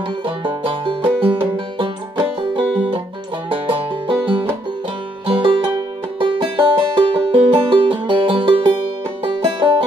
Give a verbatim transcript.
(no speech)